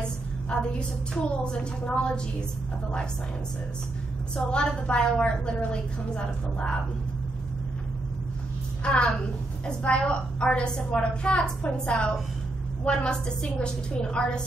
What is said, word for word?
Uh, the use of tools and technologies of the life sciences. So a lot of the bioart literally comes out of the lab. Um, as bioartist Eduardo Katz points out, one must distinguish between artists